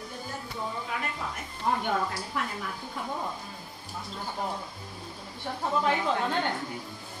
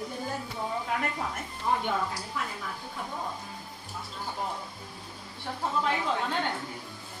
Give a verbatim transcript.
জ্বৰৰ কাৰণে খোৱা নাই অঁ জ্বৰৰ কাৰণে খোৱা নাই মাছটো খাব মাছটো খাব পিছত খাব পাৰিব জানে নাই